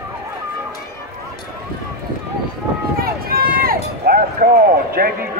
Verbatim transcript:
Last call, J V.